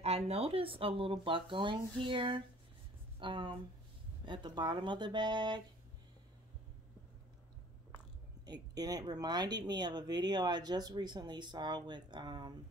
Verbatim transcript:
I noticed a little buckling here um, at the bottom of the bag. It, and it reminded me of a video I just recently saw with um,